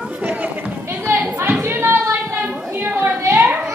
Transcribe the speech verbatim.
Is it, I do not like them here or there?